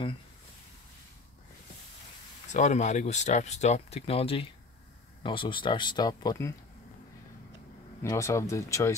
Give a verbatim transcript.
It's automatic with start-stop technology, and also start-stop button. And you also have the choice